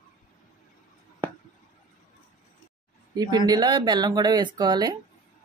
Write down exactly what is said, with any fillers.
ఈ పిండిలో బెల్లం కూడా వేసుకోవాలి.